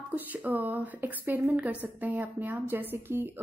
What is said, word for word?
आप कुछ एक्सपेरिमेंट कर सकते हैं अपने आप, जैसे कि